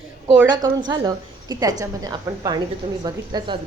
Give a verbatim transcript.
कोरडा करून झालं की त्याच्यामध्ये आपण पाणी, जर तुम्ही बघितलं तर